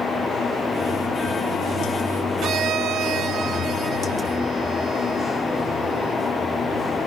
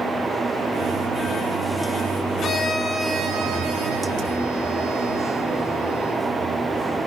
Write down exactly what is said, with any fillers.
(no speech)